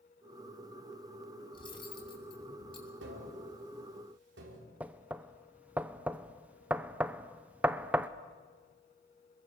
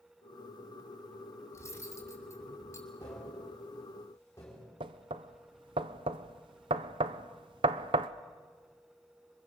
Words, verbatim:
(no speech)